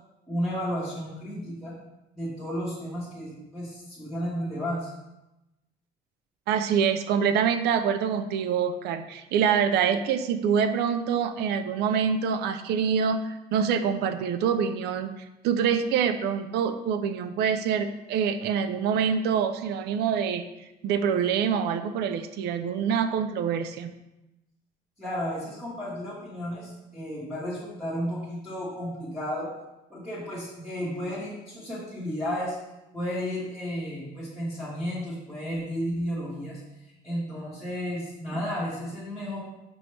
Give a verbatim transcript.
una evaluación crítica de todos los temas que pues, surjan en relevancia. Así es, completamente de acuerdo contigo, Oscar. Y la verdad es que si tú de pronto en algún momento has querido, no sé, compartir tu opinión, ¿tú crees que de pronto tu opinión puede ser eh, en algún momento sinónimo de, de problema o algo por el estilo, alguna controversia? Claro, a veces compartir opiniones eh, va a resultar un poquito complicado porque pues eh, pueden ir susceptibilidades, puede ir eh, pues pensamientos, puede ir ideologías. Entonces, nada, a veces es mejor